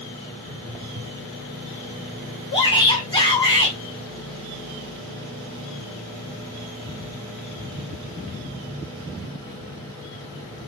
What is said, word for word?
What are you doing?